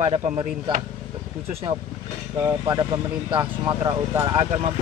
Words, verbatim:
pada pemerintah, khususnya kepada pemerintah Sumatera Utara agar